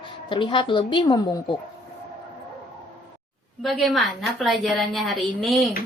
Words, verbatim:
terlihat lebih membungkuk. Bagaimana pelajarannya hari ini?